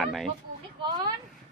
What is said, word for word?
อันไหน